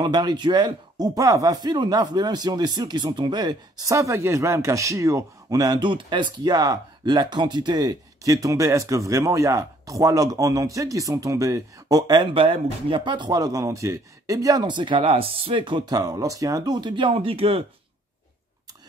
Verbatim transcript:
d'un rituel ou pas. Va filu naf, même si on est sûr qu'ils sont tombés, ça va yeshbaem kashir. On a un doute, est-ce qu'il y a la quantité qui est tombée, est-ce que vraiment il y a trois logs en entier qui sont tombés au N baem ou qu'il n'y a pas trois logs en entier? Eh bien, dans ces cas-là, svekotar, lorsqu'il y a un doute, eh bien, on dit que